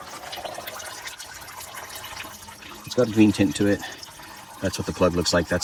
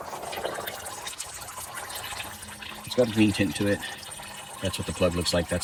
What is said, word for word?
It's got a green tint to it. That's what the plug looks like. That's